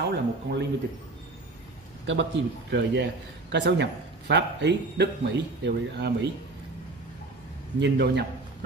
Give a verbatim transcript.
sáu là một con limited, các bác chi rời ra, cá sấu nhập Pháp, Ý, Đức, Mỹ đều à, Mỹ. Nhìn đồ nhập